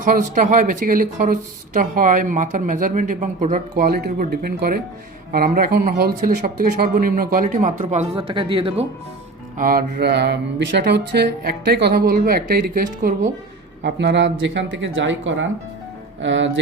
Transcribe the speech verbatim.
খরচটা হয় বেসিক্যালি খরচটা হয় মাথার মেজারমেন্ট এবং প্রোডাক্ট কোয়ালিটির উপর ডিপেন্ড করে। আর আমরা এখন হোলসেলে সব থেকে সর্বনিম্ন কোয়ালিটি মাত্র পাঁচ হাজার টাকা দিয়ে দেবো। আর বিষয়টা হচ্ছে একটাই কথা বলবো, একটাই রিকোয়েস্ট করব, আপনারা যেখান থেকে যাই করান